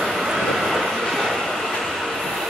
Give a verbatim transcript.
(no speech)